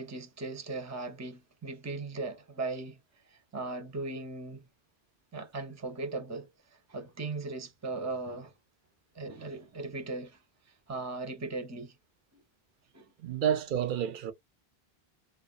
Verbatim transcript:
It is just a habit we build uh, by uh, doing uh, unforgettable uh, things resp- uh, uh, repeated, uh, repeatedly. That's totally true.